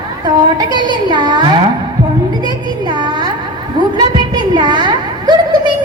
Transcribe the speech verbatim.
తోటకెళ్ళిందా, పండు తెచ్చిందా, గూట్లో పెట్టిందా,